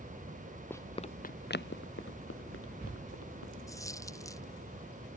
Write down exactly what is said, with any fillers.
(no speech)